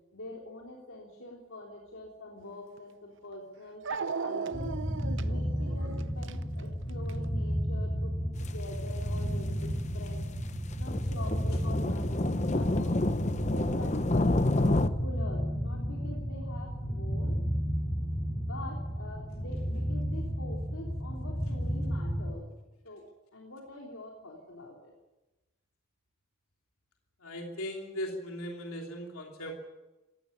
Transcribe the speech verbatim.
their own essential furniture, some books, and some personal items. Weekends spent exploring nature, cooking together, or visiting friends, not shopping or buying stuff. And girls are fuller, not because they have more, but uh, they because they focus on what truly matters. So, and what are your thoughts about it? I think this minimalism concept